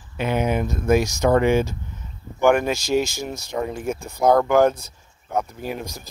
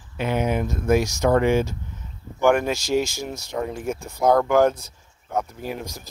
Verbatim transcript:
and they started bud initiation, starting to get the flower buds about the beginning of September.